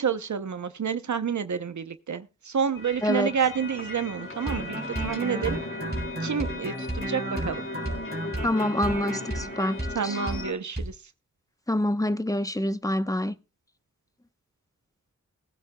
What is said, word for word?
çalışalım ama finali tahmin edelim birlikte. Son böyle finale Evet. geldiğinde izleme onu, tamam mı? Birlikte tahmin edelim. Kim e, tutturacak bakalım. Tamam, anlaştık, süper fikir. Tamam, görüşürüz. Tamam, hadi görüşürüz, bay bay.